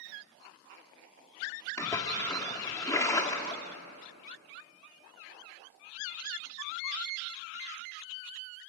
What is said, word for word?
(no speech)